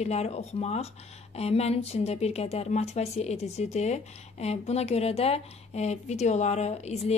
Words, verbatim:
şeirləri oxumaq mənim üçün də bir qədər motivasiya edicidir. Buna görə də videoları izləyəcəm.